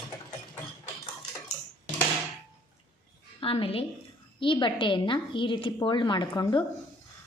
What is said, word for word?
ಆಮೇಲೆ ಈ ಬಟ್ಟೆಯನ್ನು ಈ ರೀತಿ ಫೋಲ್ಡ್ ಮಾಡಿಕೊಂಡು